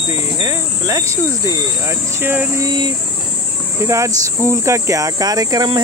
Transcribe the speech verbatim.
Day है black shoes day. अच्छा जी, फिर आज स्कूल का क्या कार्यक्रम है?